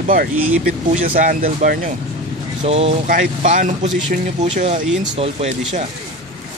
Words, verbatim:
bar, iipit po siya sa handlebar nyo. So kahit paanong posisyon nyo po siya i-install, pwede siya.